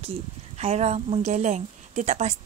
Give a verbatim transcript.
sikit. Hairah menggeleng. Dia tak pasti